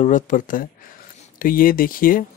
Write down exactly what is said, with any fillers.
ज़रूरत पड़ता है। तो ये देखिए